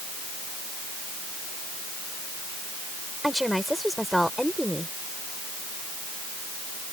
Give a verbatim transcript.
I'm sure my sisters must all envy me.